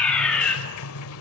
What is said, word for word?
(no speech)